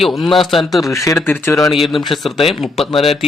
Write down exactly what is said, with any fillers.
ഒന്നാം സ്ഥാനത്ത് റഷ്യയുടെ തിരിച്ചുവരവാണ് ഈ ഒരു നിമിഷം ശ്രദ്ധേയം മുപ്പത്തിനാലായിരത്തി